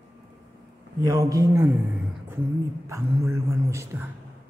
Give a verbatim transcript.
여기는 국립박물관 옷이다.